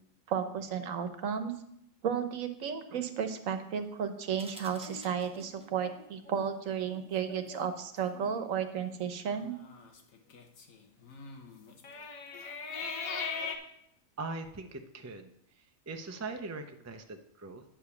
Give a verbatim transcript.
focus on outcomes. Well, do you think this perspective could change how society support people during periods of struggle or transition? I think it could. If society recognized that growth